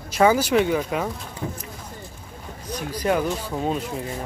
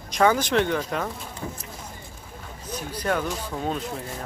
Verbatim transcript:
چندش میگه اکا؟ سی و سه هزار سومونش میگه.